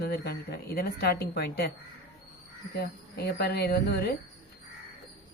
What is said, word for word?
வந்து இருக்கான்னு கேட்குறாங்க. இதான ஸ்டார்டிங் பாயிண்ட்டு. ஓகே, இங்கே பாருங்கள், இது வந்து ஒரு